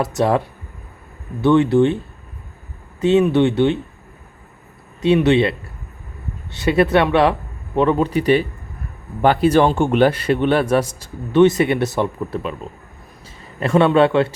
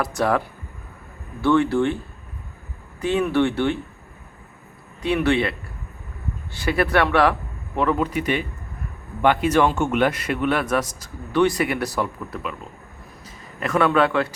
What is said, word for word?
চার দুই দুই তিন দুই দুই তিন দুই এক। সেক্ষেত্রে আমরা পরবর্তীতে বাকি যে অঙ্কগুলা সেগুলা জাস্ট দুই সেকেন্ডে সলভ করতে পারবো। এখন আমরা কয়েকটি